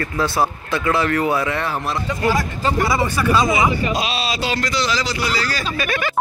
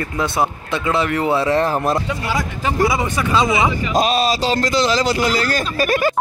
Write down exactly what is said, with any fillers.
कितना सा तकड़ा व्यू आ रहा है हमारा। जब हमारा भविष्य खराब हुआ हाँ तो हम भी तो सारे बदला लेंगे।